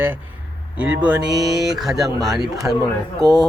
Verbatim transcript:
일 번이 가장 많이 팔아먹고